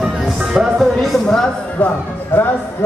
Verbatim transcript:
Простой ритм. Раз, два. Раз, два.